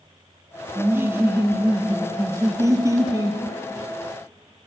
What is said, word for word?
(no speech)